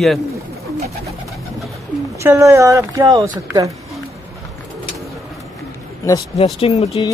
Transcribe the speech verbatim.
ये चलो यार अब क्या हो सकता है। Nest, nesting material